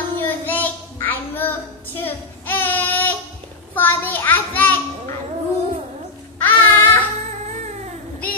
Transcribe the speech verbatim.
music, I move to A. For the effect, I move